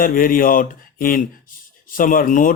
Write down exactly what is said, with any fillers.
very hot in summer, no